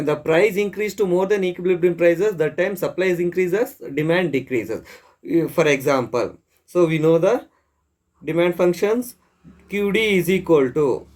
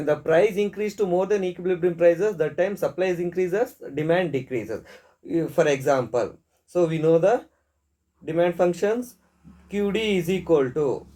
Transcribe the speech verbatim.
The price increase to more than equilibrium prices, that time supplies increases, demand decreases. For example, so we know the demand functions. Q D is equal to